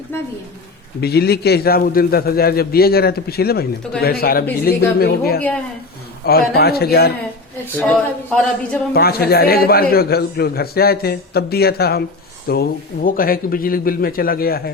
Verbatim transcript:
कितना दिए? बिजली के हिसाब उस दिन दस हजार जब दिए गए थे पिछले महीने तो सारा बिजली बिल में हो गया, गया है और पाँच हजार और अभी जब हम पाँच हजार एक बार जो घर जो घर से आए थे तब दिया था हम, तो वो कहे कि बिजली बिल में चला गया है।